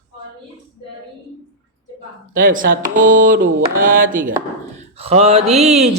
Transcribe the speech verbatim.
Khalid dari Jepang. Baik, satu, dua, tiga. Khadijah